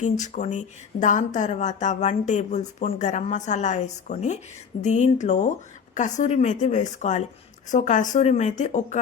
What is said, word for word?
ఉడికించుకొని దాని తర్వాత one table spoon garam masala వేసుకొని దీంట్లో కసూరి మేతి వేసుకోవాలి. సో కసూరి మేతి ఒక